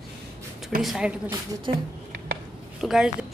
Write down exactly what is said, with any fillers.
थोड़ी साइड में रख देते हैं। तो गाइस